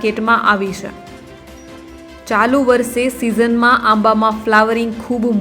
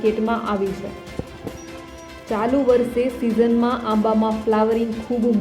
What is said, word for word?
માર્કેટમાં આવી છે. ચાલુ વર્ષે સિઝનમાં આંબામાં ફ્લાવરિંગ ખૂબ